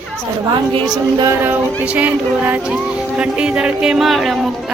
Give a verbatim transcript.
सर्वांगी सुंदर उठशेंदुराची, कंठी जळके माळ मुक्ता